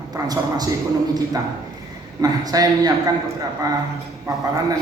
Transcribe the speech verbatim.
transformasi ekonomi kita. Nah, saya menyiapkan beberapa paparan dan